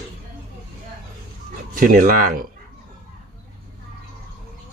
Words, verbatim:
ที่ในล่าง